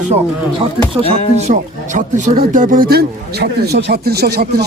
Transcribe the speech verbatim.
সাতত্রিশশো সাতত্রিশশো সাতত্রিশশো টাকা দেওয়া পরে দিন সাতত্রিশশো সাতত্রিশশো সাতত্রিশশো